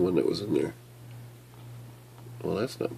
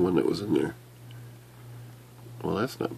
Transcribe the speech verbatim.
when it was in there. Well, that's not